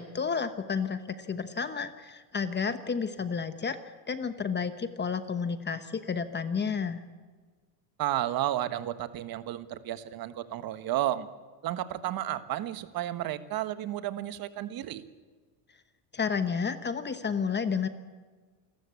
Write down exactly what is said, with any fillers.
itu lakukan refleksi bersama agar tim bisa belajar dan memperbaiki pola komunikasi ke depannya. Kalau ada anggota tim yang belum terbiasa dengan gotong royong, langkah pertama apa nih supaya mereka lebih mudah menyesuaikan diri? Caranya, kamu bisa mulai dengan